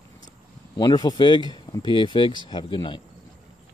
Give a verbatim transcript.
Wonderful Fig on P A Figs. Have a good night.